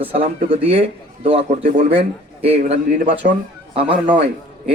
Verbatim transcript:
সালামটুকু দিয়ে দোয়া করতে বলবেন। এই নির্বাচন আমার নয়,